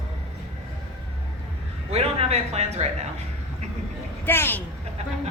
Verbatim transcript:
We don't have any plans right now. Dang.